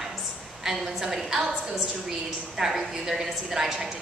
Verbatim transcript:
times. And when somebody else goes to read that review, they're going to see that I checked it